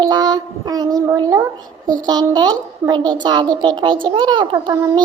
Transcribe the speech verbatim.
तुला आणि बोललो ही कॅन्डल बर्थडेच्या आधी पेटवायची बरं पप्पा मम्मी